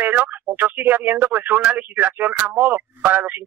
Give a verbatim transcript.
pelo, entonces sigue habiendo pues una legislación a modo para los